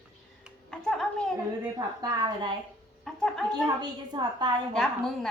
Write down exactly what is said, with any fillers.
อาจับเอาแม่นะเออได้ผับตาเลยได้อาจับเอาเมื่อกี้เขาบีจะสอดตายังจับมึงนะ